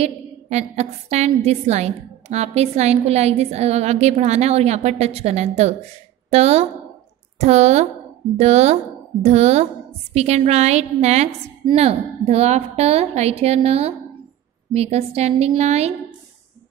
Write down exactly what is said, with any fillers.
And extend this line, आपने इस line को लाइक दिस आगे बढ़ाना है और यहाँ पर टच करना है। द त थ द ध, स्पीक एंड राइट। नेक्स्ट न, ध आफ्टर, राइट हियर न, मेक अ स्टैंडिंग लाइन।